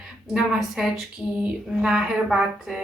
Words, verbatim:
na maseczki, na herbaty,